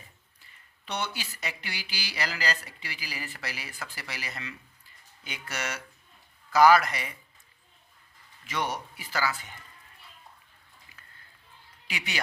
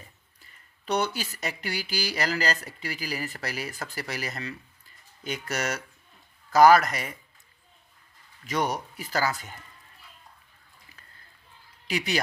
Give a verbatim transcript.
तो इस activity L and S activity लेने से पहले सबसे पहले हम एक कार्ड है जो इस तरह से है, टी पी